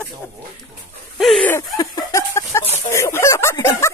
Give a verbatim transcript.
Tá louco?